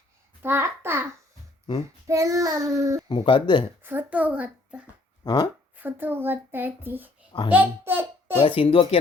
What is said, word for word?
තාත්තා පෙන්නන්න මොකද්ද ෆොටෝ ගත්තා ආ ෆොටෝ ගත්තා ඇති ඔය සින්දුවක්